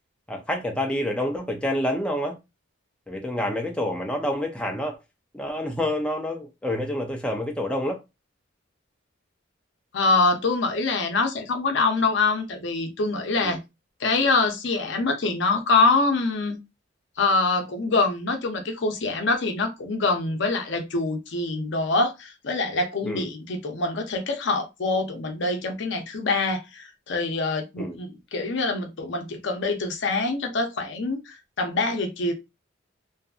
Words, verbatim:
À, khách người ta đi rồi đông đúc phải chen lấn không á, tại vì tôi ngại mấy cái chỗ mà nó đông với cả nó nó nó nó nó ừ, nói chung là tôi sợ mấy cái chỗ đông lắm. Ờ, tôi nghĩ là nó sẽ không có đông đâu ông, tại vì tôi nghĩ là Ừ. cái uh, Siam đó thì nó có ừm, ờ, cũng gần, nói chung là cái khu Siam đó thì nó cũng gần với lại là chùa chiền đó, với lại là cung Ừ. điện, thì tụi mình có thể kết hợp vô tụi mình đi trong cái ngày thứ ba. Thì ờ, Ừ. kiểu như là mình tụi mình chỉ cần đi từ sáng cho tới khoảng tầm ba giờ chiều.